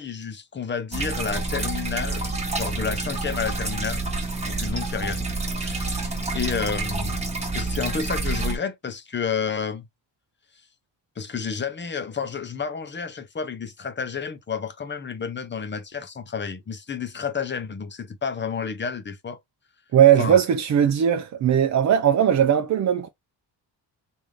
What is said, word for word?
jusqu'on va dire la terminale, genre de la cinquième à la terminale, donc une longue période. Et, euh, et c'est un peu ça que je regrette parce que euh, parce que j'ai jamais, enfin je, je m'arrangeais à chaque fois avec des stratagèmes pour avoir quand même les bonnes notes dans les matières sans travailler. Mais c'était des stratagèmes, donc c'était pas vraiment légal des fois. Ouais, je vois Enfin, ce que tu veux dire, mais en vrai, en vrai, moi j'avais un peu le même